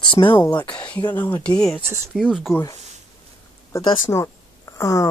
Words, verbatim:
smell like you got no idea. It just feels good, but that's not um